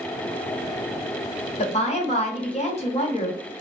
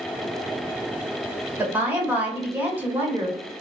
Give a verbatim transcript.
But by and by he began to wonder